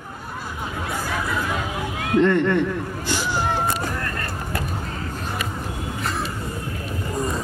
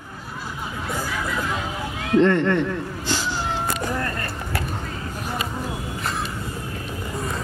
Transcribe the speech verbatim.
Hey.